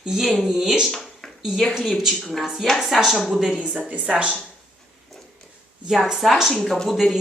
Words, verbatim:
Є ніж і є хлібчик у нас. Як Саша буде різати? Саша? Як Сашенька буде різати?